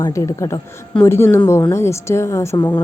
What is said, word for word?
മാറ്റിയെടുക്കാം കേട്ടോ. മുരിഞ്ഞൊന്നും പോകണം, ജസ്റ്റ് സംഭവങ്ങൾ